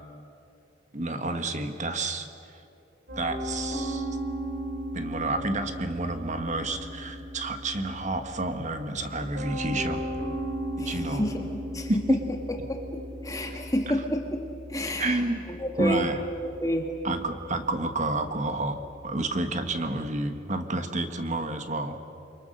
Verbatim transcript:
no, honestly, that's that's been one of I think that's been one of my most touching, heartfelt moments I've had with you, Keisha. Did you know? Right. I got I got I got I got a hop. It was great catching up with you. Have a blessed day tomorrow as well.